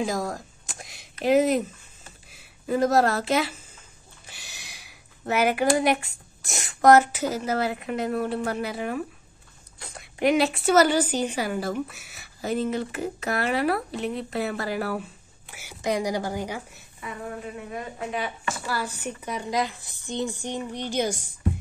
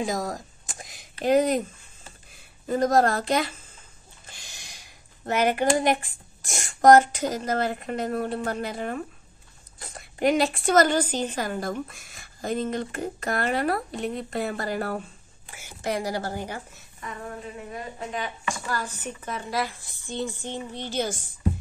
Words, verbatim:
എഴുതി നിങ്ങൾ പറ. ഓക്കെ, വരക്കണത് നെക്സ്റ്റ് പാർട്ട് എന്താ വരക്കണ്ടെന്ന് കൂടി പറഞ്ഞുതരണം. പിന്നെ നെക്സ്റ്റ് പറഞ്ഞൊരു സീൻസാണ് ഉണ്ടാവും. അത് നിങ്ങൾക്ക് കാണണോ ഇല്ലെങ്കിൽ ഇപ്പം ഞാൻ പറയണോ? ഇപ്പം ഞാൻ തന്നെ പറഞ്ഞേക്കാം. കാരണം പറഞ്ഞിട്ടുണ്ടെങ്കിൽ എൻ്റെ ആർ സി കാറിൻ്റെ സീൻ സീൻ വീഡിയോസ്